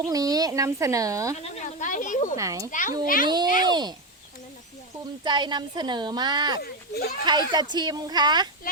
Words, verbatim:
พวกนี้นำเสนอไหนอยู่นี่ภูมิใจนำเสนอมากใครจะชิมคะ